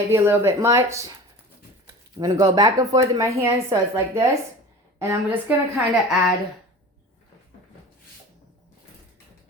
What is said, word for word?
maybe a little bit much. I'm going to go back and forth with my hands so it's like this. And I'm just going to kind of add